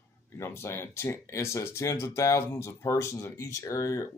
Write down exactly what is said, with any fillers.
You know what I'm saying? Ten, it says tens of thousands of persons in each area